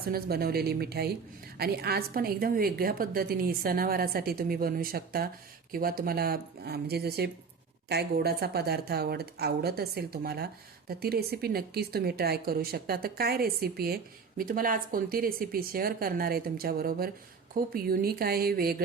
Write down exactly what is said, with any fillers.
पासूनच बनवलेली मिठाई आणि आज पण एकदम वेगळ्या पद्धतीने सणावारासाठी तुम्ही बनवू शकता किंवा तुम्हाला म्हणजे जसे काय गोडाचा पदार्थ आवडत आवडत असेल तुम्हाला तर ती रेसिपी नक्कीच तुम्ही ट्राय करू शकता। तर काय रेसिपी आहे, मी तुम्हाला आज कोणती रेसिपी शेअर करणार आहे तुमच्याबरोबर, खूप युनिक आहे, वेगळं